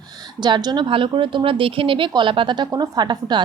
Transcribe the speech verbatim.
যার জন্য ভালো করে তোমরা দেখে নেবে কলা পাতাটা কোনো ফাটা ফুটা